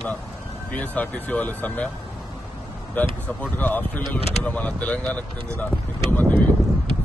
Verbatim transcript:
TSRTC వాళ్ళ సమ్మె దానికి సపోర్ట్ గా ఆస్ట్రేలియాలో ఉంటున్న మన తెలంగాణకు చెందిన ఎంతో మంది